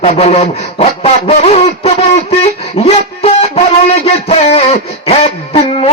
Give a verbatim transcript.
তা বলেন কথা বলতে বলতে এত ভালো লেগেছে একদিন